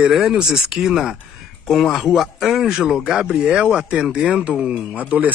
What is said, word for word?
Herânios, esquina com a rua Ângelo Gabriel, atendendo um adolescente